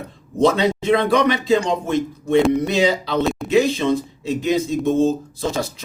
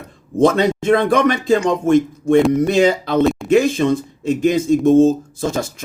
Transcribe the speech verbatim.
What Nigerian government came up with were mere allegations against Igboho, such as